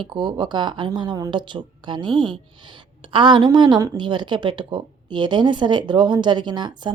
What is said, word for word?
నీకు ఒక అనుమానం ఉండొచ్చు, కానీ ఆ అనుమానం నీ వరకే పెట్టుకో. ఏదైనా సరే ద్రోహం జరిగినా